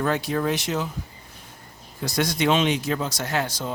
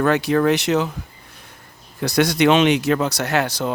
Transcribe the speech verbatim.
right gear ratio, because this is the only gearbox I had, so